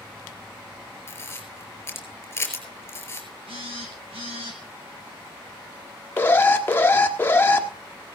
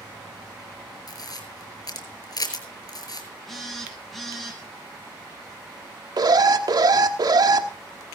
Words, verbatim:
(no speech)